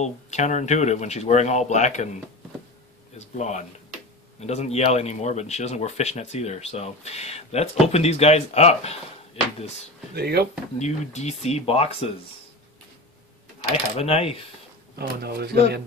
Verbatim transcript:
counterintuitive when she's wearing all black and is blonde. And doesn't yell anymore, but she doesn't wear fishnets either. So let's open these guys up in this there you go. new D C boxes. I have a knife. Oh no, there's going to be a